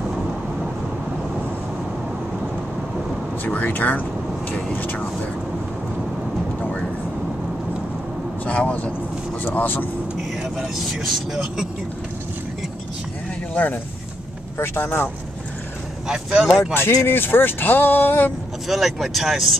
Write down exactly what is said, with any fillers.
See where he turned? Okay, he just turned off there. Don't worry. So how was it? Was it awesome? Yeah, but I feel slow. Yeah, you're learning. First time out. I felt Martini's like my first time. I feel like my tires